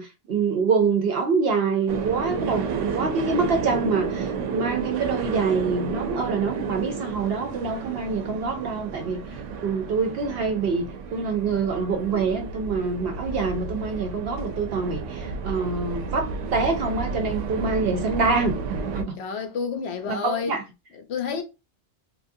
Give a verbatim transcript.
Ừm, quần thì ống dài quá cái đầu quá cái cái mắt cá chân mà mang thêm cái đôi giày nón ơi là nón. Mà biết sao hồi đó tui đâu có mang giày cao gót đâu, tại vì, ừm, tui cứ hay bị tui là người, gọi là, vụng về á, tui mà mặc áo dài mà tui mang giày cao gót là tui toàn bị, ờ, vấp té không á, cho nên tui mang giày xăng đan. Trời ơi, tui cũng vậy bà Bà công ơi, nhận. tôi thấy